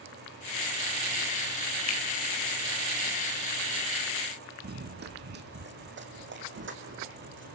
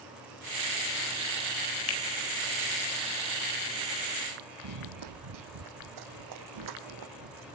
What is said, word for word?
(no speech)